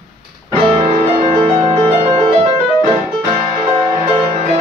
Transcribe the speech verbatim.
(no speech)